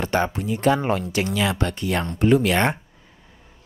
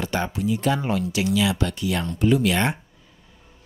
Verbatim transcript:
Berta bunyikan loncengnya bagi yang belum ya.